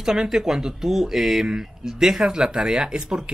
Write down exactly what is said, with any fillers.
Justamente cuando tú eh, dejas la tarea es porque